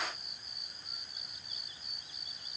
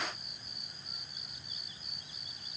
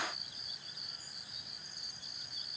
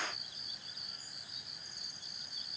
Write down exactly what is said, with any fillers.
(no speech)